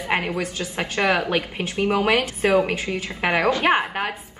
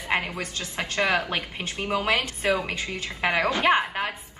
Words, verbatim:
and it was just such a like pinch me moment. So make sure you check that out. Yeah, that's